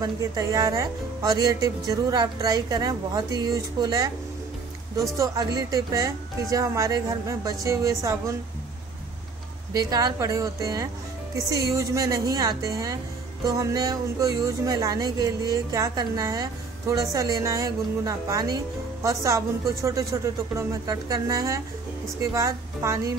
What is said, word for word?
बनके तैयार है और ये टिप जरूर आप ट्राई करें, बहुत ही यूजफुल है। दोस्तों अगली टिप है कि जब हमारे घर में बचे हुए साबुन बेकार पड़े होते हैं, किसी यूज में नहीं आते हैं, तो हमने उनको यूज में लाने के लिए क्या करना है, थोड़ा सा लेना है गुनगुना पानी और साबुन को छोटे छोटे टुकड़ों में कट करना है। उसके बाद पानी